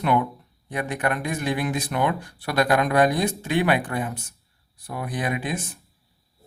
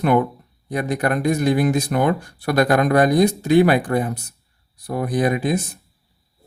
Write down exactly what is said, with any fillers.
node. Here the current is leaving this node, so the current value is three microamps. So here it is